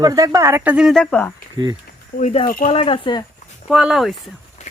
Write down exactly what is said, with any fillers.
দেখবা আরেকটা জিনিস দেখবা ওই দেখো কলা গাছে কলা হইছে